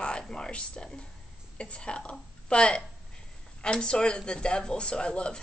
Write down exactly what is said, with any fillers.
God, Marston. It's hell. But I'm sort of the devil, so I love